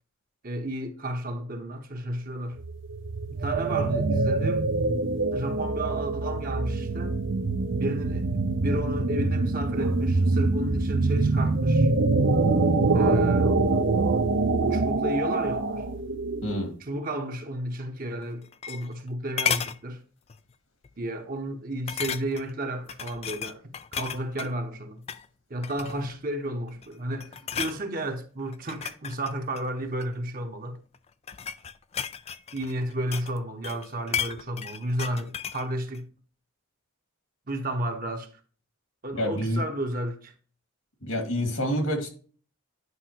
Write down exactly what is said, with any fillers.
e, iyi karşıladıklarından çok şaşırıyorlar. Bir tane vardı izlediğim, Japon bir adam gelmiş işte. Birinin, biri onu evinde misafir etmiş. Sırf bunun için şey çıkartmış. Ee, çubukla yiyorlar ya onlar. Hmm. Çubuk almış onun için ki yani onu çubukla yemeyecektir diye. Onun sevdiği yemekler yapmış falan böyle. Kalacak yer vermiş ona. Hatta haşlık verip yollamış böyle. Hani diyorsun ki evet bu Türk misafirperverliği böyle bir şey olmalı. İyi niyeti böyle bir şey olmalı. Yardımseverliği böyle bir şey olmalı. Bu yüzden hani kardeşlik bu yüzden var birazcık. Yani o bizim, güzel bir özellik. Ya insanlık açı